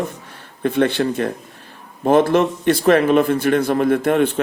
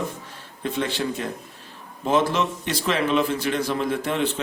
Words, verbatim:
Reflection क्या है। बहुत लोग इसको एंगल ऑफ इंसिडेंस समझ लेते हैं और इसको